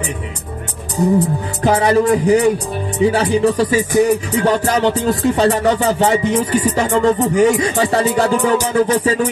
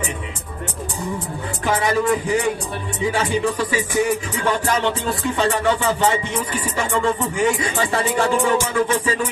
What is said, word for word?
Uh, caralho, eu errei, e na rima eu sou sensei. Igual Trauma, tem uns que faz a nova vibe e uns que se tornam novo rei. Mas tá ligado, meu mano, você não